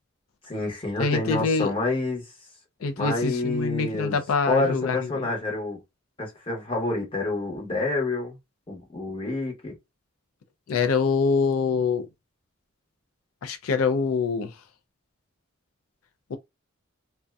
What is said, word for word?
Sim, sim, eu A tenho gente noção, vê, mas, a gente vê esses filmes meio que não dá mas qual pra era o seu julgar ninguém. personagem? Era o personagem favorito? Era o Daryl, o, o Rick? Era o. Acho que era o.